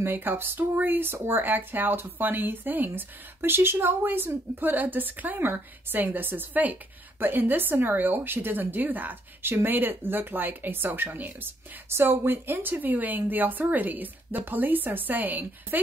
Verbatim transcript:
make up stories or act out funny things, but she should always put a disclaimer saying this is fake. But in this scenario, she didn't do that. She made it look like a social news. So when interviewing the authorities, the police are saying